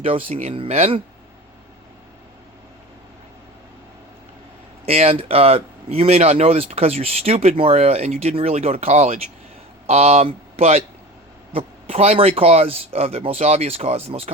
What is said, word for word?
dosing in men. And uh, you may not know this because you're stupid, Moria, and you didn't really go to college. Um, but the primary cause, of the most obvious cause, the most